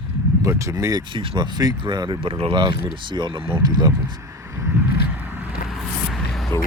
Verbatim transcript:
But to me, it keeps my feet grounded, but it allows me to see on the multi-levels.